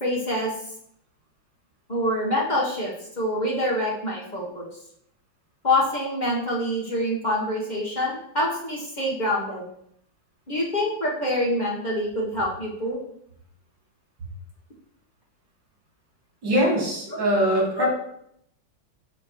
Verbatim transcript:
phrases, or mental shifts to redirect my focus. Pausing mentally during conversation helps me stay grounded. Do you think preparing mentally could help you too? Yes, uh,